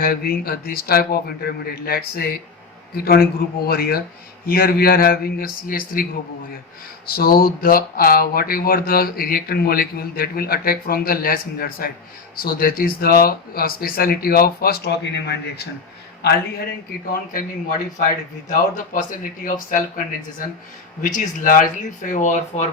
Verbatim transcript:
having uh, this type of intermediate, let's say ketonic group over here. Here we are having a C H three group over here. So the uh, whatever the reactant molecule that will attack from the less hindered side. So that is the uh, speciality of a Stokes-Heinemann reaction. Aldehyde and ketone can be modified without the possibility of self condensation, which is largely favor for